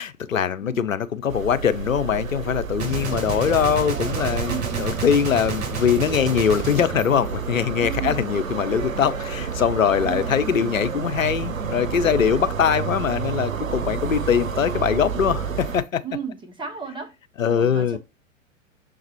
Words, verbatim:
Tức là nói chung là nó cũng có một quá trình, đúng hông bạn? Chứ hông phải là tự nhiên mà đổi đâu, cũng là đầu tiên là vì nó nghe nhiều là thứ nhất nè, đúng hông? Nghe nghe khá là nhiều khi mà lướt TikTok, xong rồi lại thấy cái điệu nhảy cũng hay, rồi cái giai điệu bắt tai quá mà, nên là cuối cùng bạn cũng đi tìm tới cái bài gốc, đúng hông? Ừm, chính xác luôn đó. Ừ, nói Ừ. chung